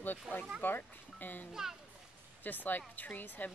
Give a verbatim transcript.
look like bark, and just like trees have